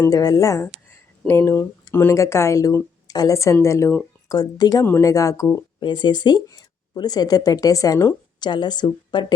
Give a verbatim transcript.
అందువల్ల నేను మునగకాయలు, అలసందలు, కొద్దిగా మునగాకు వేసేసి పులుసు అయితే పెట్టేశాను. చాలా సూపర్